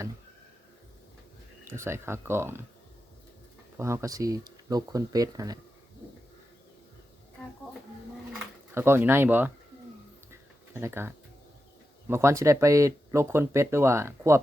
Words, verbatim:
จะใส่ขากล่องเพราะเขาก็สีโลกคนเป็ดนั่นแหละขากล่องอยู่ในขากล่องอยู่ในบ่บรรยากาศบางคนจะได้ไปโลกคนเป็ดหรือว่าควบ